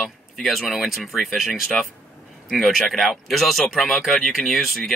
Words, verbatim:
If you guys want to win some free fishing stuff, you can go check it out. There's also a promo code you can use so you get